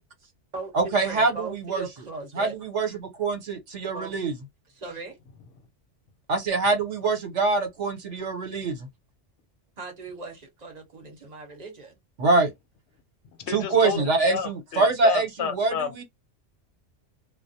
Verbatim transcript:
Okay, how do we worship? How do we worship according to, to your religion? Sorry? I said, how do we worship God according to your religion? How do we worship God according to my religion? Right. Two questions. I asked you, first I asked you, where do we